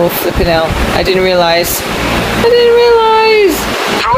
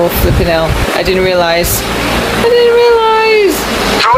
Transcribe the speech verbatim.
Oh, flipping out. I didn't realize. I didn't realize.